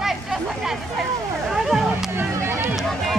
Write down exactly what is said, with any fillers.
Just like that.